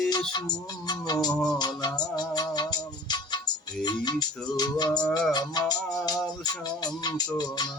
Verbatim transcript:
শূন্য হলাম, এই তো আমার সান্ত্বনা।